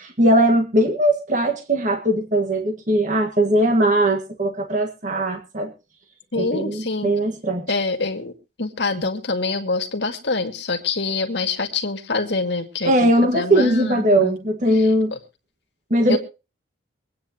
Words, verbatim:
E ela é bem mais prática e rápida de fazer do que, ah, fazer a massa, colocar pra assar, sabe? É Sim, bem, sim. bem mais prático. É, é, empadão também eu gosto bastante, só que é mais chatinho de fazer, né? Porque aí tem É, que eu fazer nunca a fiz massa. empadão. Eu tenho medo Eu,